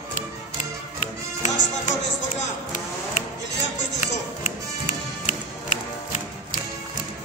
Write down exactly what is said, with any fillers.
Наш покорный слуга Илья Кузнецов.